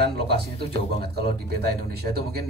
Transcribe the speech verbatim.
Dan lokasinya itu jauh banget. Kalau di peta Indonesia itu mungkin